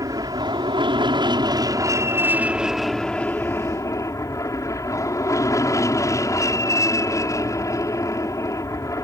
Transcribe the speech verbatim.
(no speech)